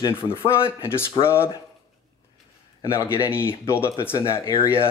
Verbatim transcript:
in from the front and just scrub, and that'll get any buildup that's in that area.